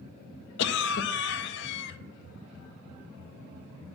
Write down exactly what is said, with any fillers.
(no speech)